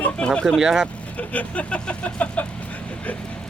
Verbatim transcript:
นะครับขึ้นมาแล้วครับ